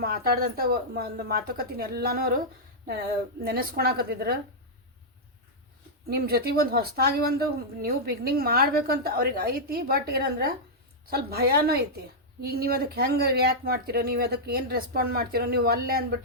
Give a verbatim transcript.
ಮಾತಾಡಿದಂಥ ಒಂದು ಮಾತುಕತೆನ ಎಲ್ಲನೂ ಅವರು ನೆನೆಸ್ಕೊಳಕತ್ತಿದ್ರು. ನಿಮ್ಮ ಜೊತೆಗೆ ಒಂದು ಹೊಸದಾಗಿ ಒಂದು ನೀವು ಬಿಗ್ನಿಂಗ್ ಮಾಡಬೇಕಂತ ಅವ್ರಿಗೆ ಐತಿ. ಬಟ್ ಏನಂದ್ರೆ ಸ್ವಲ್ಪ ಭಯನೂ ಐತಿ. ಈಗ ನೀವು ಅದಕ್ಕೆ ಹೆಂಗೆ ರಿಯಾಕ್ಟ್ ಮಾಡ್ತೀರೋ, ನೀವು ಅದಕ್ಕೆ ಏನು ರೆಸ್ಪಾಂಡ್ ಮಾಡ್ತೀರೋ, ನೀವು ಅಲ್ಲೇ ಅಂದ್ಬಿಟ್ಟು